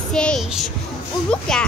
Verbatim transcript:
seis, o lugar